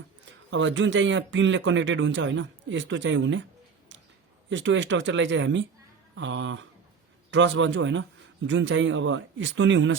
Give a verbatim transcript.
अब जुन चाहिँ यहाँ पिनले कनेक्टेड हुन्छ हैन यस्तो चाहिँ हुने यस्तो स्ट्रक्चरलाई चाहिँ हामी ट्रस भन्छौं हैन जुन चाहिँ अब यस्तो नै हुन